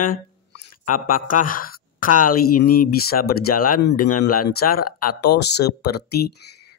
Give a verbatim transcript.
apakah kali ini bisa berjalan dengan lancar atau seperti